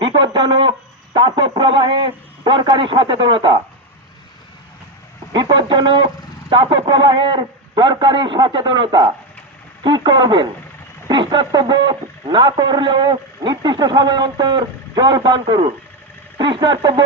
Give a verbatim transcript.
বিপজ্জনক তাপপ্রবাহে দরকারি সচেতনতা বিপজ্জনক তাপপ্রবাহের দরকারি সচেতনতা কি করবেন? তৃষ্ণার্তবোধ না করলেও নির্দিষ্ট সময় অন্তর জল পান করুন। তৃষ্ণার্তবোধ